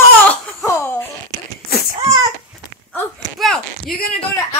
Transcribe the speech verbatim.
Oh! Oh, bro, you're gonna go to